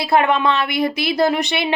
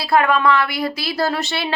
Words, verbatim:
દેખાડવામાં આવી હતી. ધનુષે